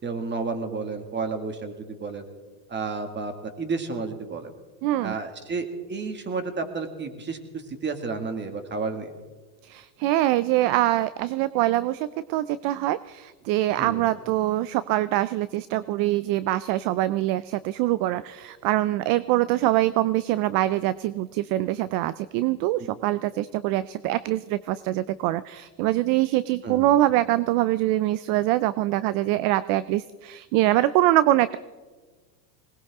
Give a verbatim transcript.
যেমন নবান্ন বলেন, পয়লা বৈশাখ যদি বলেন, আ বা আপনার ঈদের সময় যদি বলেন। হুম। আ সে এই সময়টাতে আপনার কি বিশেষ কিছু স্মৃতি আছে রান্না নিয়ে বা খাবার নিয়ে? হ্যাঁ, এই যে আ আসলে পয়লা বৈশাখে তো যেটা হয় যে হুম, আমরা তো সকালটা আসলে চেষ্টা করি যে বাসায় সবাই মিলে একসাথে শুরু করার। কারণ এরপরে তো সবাই কম বেশি আমরা বাইরে যাচ্ছি, ঘুরছি, ফ্রেন্ডদের সাথে আছি। কিন্তু হুম, সকালটা চেষ্টা করি একসাথে এটলিস্ট ব্রেকফাস্টটা যাতে করার। এবার যদি সেটি হুম, কোনোভাবে একান্তভাবে যদি মিস হয়ে যায় তখন দেখা যায় যে রাতে এটলিস্ট ডিনার মানে কোনো না কোনো একটা